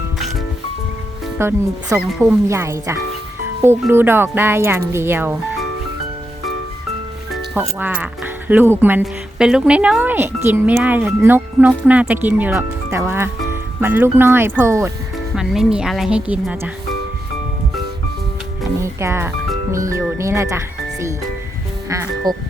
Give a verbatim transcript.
ต้นสมพุ่มใหญ่จ้ะปลูกดูดอกได้อย่างเดียวเพราะว่าลูกมันเป็นลูกน้อยๆกินไม่ได้นกนกน่าจะกินอยู่หรอกแต่ว่ามันลูกน้อยโพดมันไม่มีอะไรให้กินนะจ๊ะอันนี้ก็มีอยู่นี่แหละจ้ะสี่ห้าหก